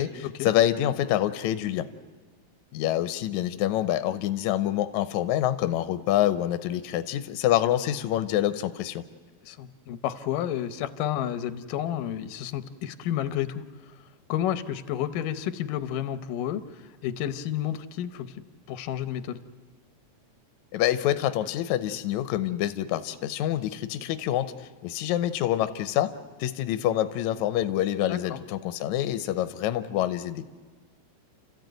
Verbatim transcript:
Ça OK. va aider en fait à recréer du lien. Il y a aussi bien évidemment, bah, organiser un moment informel, hein, comme un repas ou un atelier créatif, ça va relancer souvent le dialogue sans pression. Intéressant. Donc parfois, heu, certains, heu, habitants, heu, ils se sentent exclus malgré tout. Comment est-ce que je peux repérer ceux qui bloquent vraiment pour eux et quels signes montrent qu'il faut qu'ils pour changer de méthode? Eh ben, il faut être attentif à des signaux comme une baisse de participation ou des critiques récurrentes. Et si jamais tu remarques ça, tester des formats plus informels ou aller vers les D'accord. habitants concernés, et ça va vraiment pouvoir les aider.